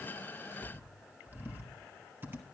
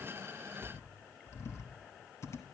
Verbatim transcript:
(no speech)